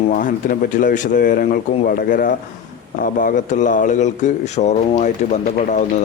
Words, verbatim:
വാഹനത്തിനെ പറ്റിയുള്ള വിശദവിവരങ്ങൾക്കും വടകര ആ ഭാഗത്തുള്ള ആളുകൾക്ക് ഷോറൂമുമായിട്ട് ബന്ധപ്പെടാവുന്നതാണ്.